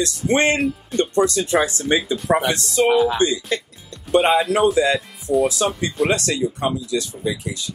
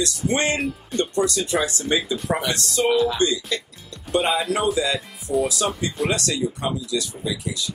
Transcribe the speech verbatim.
It's when the person tries to make the profit so big. But I know that for some people, let's say you're coming just for vacation.